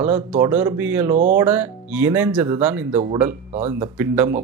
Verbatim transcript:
பல தொடர்பியலோட இணைஞ்சது தான் இந்த உடல், அதாவது இந்த பிண்டம்